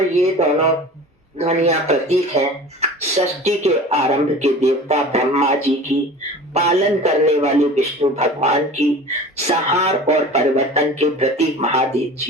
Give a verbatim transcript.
ये दोनों ध्वनिया प्रतीक हैं सृष्टि के आरंभ के देवता ब्रह्मा जी की, पालन करने वाले विष्णु भगवान की, संहार और परिवर्तन के प्रतीक महादेव जी।